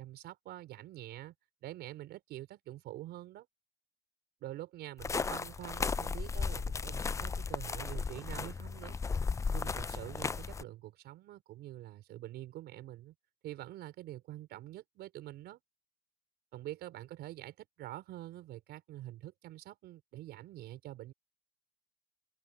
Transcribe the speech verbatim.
chăm sóc á, giảm nhẹ để mẹ mình ít chịu tác dụng phụ hơn đó. Đôi lúc nha, mình cũng băn khoăn không biết á là mình có nên có cái cơ hội điều trị nào hay không nữa. Nhưng mà thật sự nha, cái chất lượng cuộc sống á, cũng như là sự bình yên của mẹ mình á, thì vẫn là cái điều quan trọng nhất với tụi mình đó. Không biết các bạn có thể giải thích rõ hơn á về các hình thức chăm sóc để giảm nhẹ cho bệnh